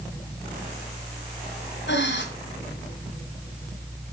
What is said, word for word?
(no speech)